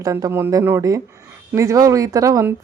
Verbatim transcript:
ಅಂತ ಮುಂದೆ ನೋಡಿ ನಿಜವಾಗ್ಲೂ ಈ ಥರ ಒಂದು